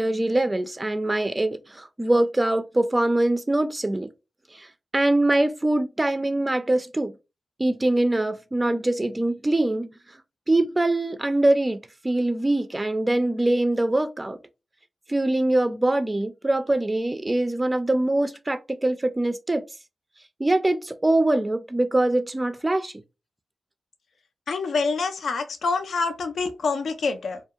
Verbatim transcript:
energy levels and my eh, workout performance noticeably. And my food timing matters too. Eating enough, not just eating clean. People undereat, feel weak, and then blame the workout. Fueling your body properly is one of the most practical fitness tips. Yet it's overlooked because it's not flashy. And wellness hacks don't have to be complicated.